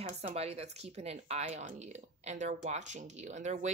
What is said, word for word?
have somebody that's keeping an eye on you and they're watching you and they're waiting